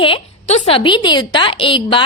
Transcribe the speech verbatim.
है तो सभी देवता एक बार